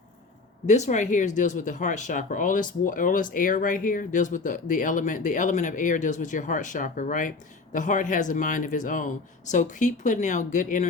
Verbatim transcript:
This right here deals with the heart chakra. All this, all this air right here deals with the, the element. The element of air deals with your heart chakra, right? The heart has a mind of its own. So keep putting out good energy.